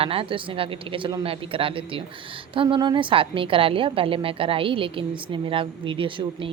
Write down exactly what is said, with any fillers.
आना है, तो इसने कहा कि ठीक है चलो मैं भी करा लेती हूँ। तो हम दोनों ने साथ में ही करा लिया। पहले मैं कराई, लेकिन इसने मेरा वीडियो शूट नहीं